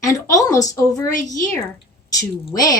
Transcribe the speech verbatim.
and almost over a year to wear